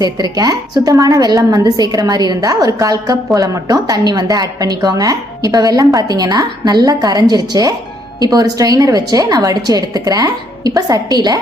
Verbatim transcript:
சேர்த்திருக்கேன். சுத்தமான வெல்லம் வந்து சேர்க்கிற மாதிரி இருந்தா ஒரு கால் கப் போல மட்டும் தண்ணி வந்து ஆட் பண்ணிக்கோங்க. இப்ப வெல்லம் பாத்தீங்கன்னா நல்லா கரைஞ்சிருச்சு. இப்போ ஒரு ஸ்ட்ரெயினர் வச்சு நான் வடிச்சு எடுத்துக்கிறேன். இப்போ சட்டியில